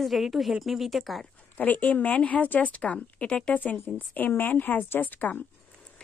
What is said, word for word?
ready to help me with a car. তাহলে a man has just come, এটা একটা sentence, a man has just come.